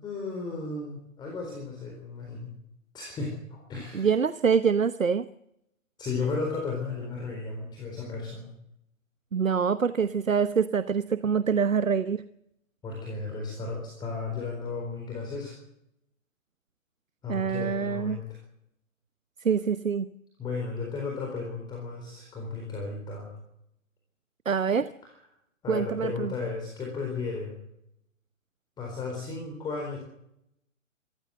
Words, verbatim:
Mm, algo así, no sé, me imagino. Sí. Yo no sé, yo no sé. Si yo fuera otra persona, yo me reiría mucho de esa persona, No, porque si sabes que está triste, ¿cómo te lo vas a reír? porque está, está llorando muy gracioso, aunque era en el Ah, momento. sí, sí, sí. Bueno, yo tengo otra pregunta más complicadita. A ver, A ver, la cuéntame la pregunta pregunta. es, ¿qué prefiere? ¿Pasar cinco años